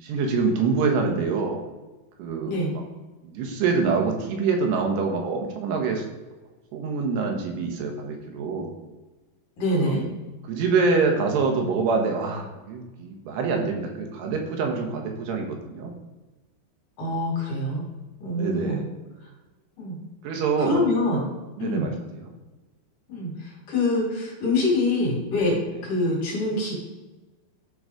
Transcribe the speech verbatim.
실은 지금 동부에 사는데요. 그 네. 막 뉴스에도 나오고 티비에도 나온다고 막 엄청나게 소 소문난 집이 있어요, 바베큐로. 어 네네. 그 집에 가서도 먹어 봤는데 와 이 이 말이 안 됩니다. 그 과대포장 중 과대포장이거든요. 어 그래요? 어. 네네. 어. 그래서 그러면 네네 음. 말씀하세요. 음. 그 음식이 왜 네. 그 주는 기